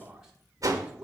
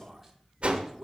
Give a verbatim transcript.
Talks.